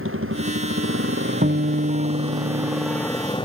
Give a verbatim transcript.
(no speech)